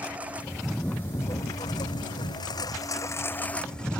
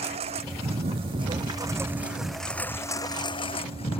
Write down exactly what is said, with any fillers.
(no speech)